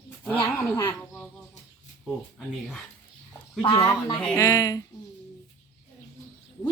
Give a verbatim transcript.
ยังอันนี้ค่ะโอ้อันนี้ค่ะปลาแห้ง